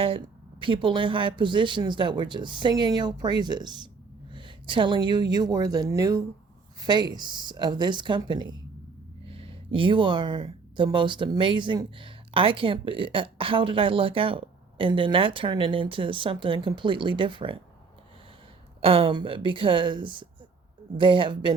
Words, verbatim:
had people in high positions that were just singing your praises, telling you you were the new face of this company. You are the most amazing. I can't, how did I luck out? And then that turned into something completely different. Um, because they have been